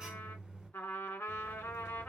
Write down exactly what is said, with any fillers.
(no speech)